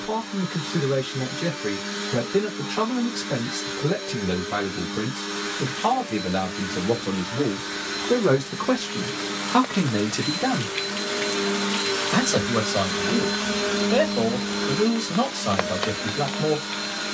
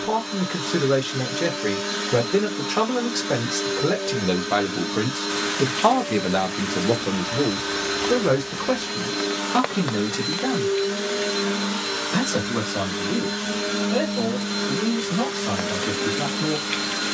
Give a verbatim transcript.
far from the consideration at Geoffrey, who had been at the trouble and expense of collecting those valuable prints, would hardly have allowed them to rot on his wall, there arose the question, how came they to be done? That's at your side of the wall. Therefore, the wall was not signed by Geoffrey Blackmore,